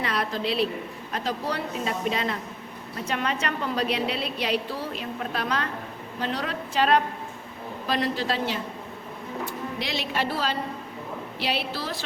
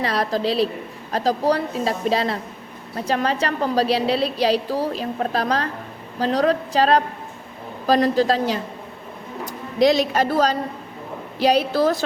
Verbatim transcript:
atau delik ataupun tindak pidana. Macam-macam pembagian delik yaitu yang pertama menurut cara penuntutannya. Delik aduan yaitu